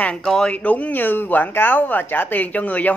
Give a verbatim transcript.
Hàng coi đúng như quảng cáo và trả tiền cho người giao